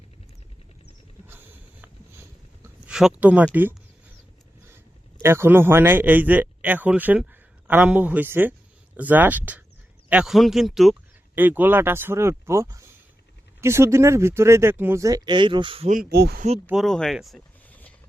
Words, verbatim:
শক্ত মাটি এখনো হয় নাই, এই যে এখন সেন আরম্ভ হয়েছে জাস্ট। এখন কিন্তু এই গোলাটা ছড়ে উঠবো, কিছুদিনের ভিতরেই দেখবো যে এই রসুন বহুত বড় হয়ে গেছে।